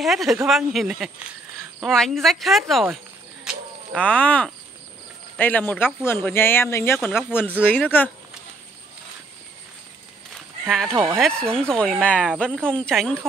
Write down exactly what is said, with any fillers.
hết rồi các bác nhìn này, nó đánh rách hết rồi. Đó, đây là một góc vườn của nhà em này nhá, còn góc vườn dưới nữa cơ. Hạ thổ hết xuống rồi mà vẫn không tránh